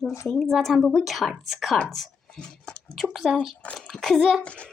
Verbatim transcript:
Yazayım. Zaten bu bir kart. Kart. Çok güzel. Kızı